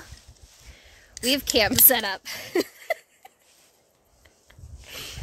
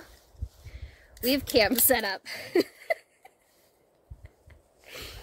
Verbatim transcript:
We have camp set up.